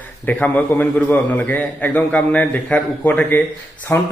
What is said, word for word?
দেখা মই কমেন্ট কৰিব আপোনালোকে একদম কাম নাই দেখাত উখ থাকে সাউন্ড